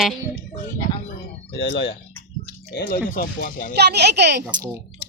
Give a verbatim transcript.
Đây đây lôi à? Cái lôi cho xôm qua thằng. Cho anh đi ấy kì.